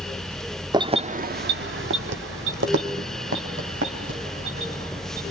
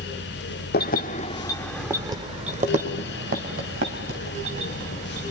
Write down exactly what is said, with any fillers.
(no speech)